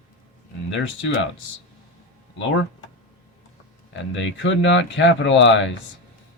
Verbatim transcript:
And there's two outs. Lower. And they could not capitalize.